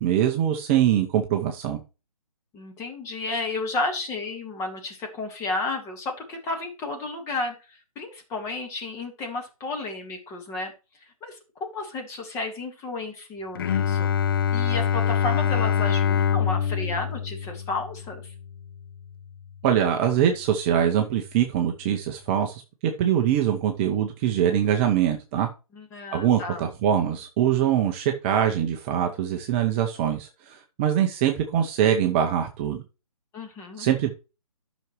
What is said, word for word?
mesmo sem comprovação. Entendi. É, eu já achei uma notícia confiável só porque estava em todo lugar, principalmente em temas polêmicos, né? Mas como as redes sociais influenciam nisso? E as plataformas elas ajudam a frear notícias falsas? Olha, as redes sociais amplificam notícias falsas porque priorizam conteúdo que gera engajamento, tá? Ah, Algumas tá. plataformas usam checagem de fatos e sinalizações, mas nem sempre conseguem barrar tudo. Uhum. Sempre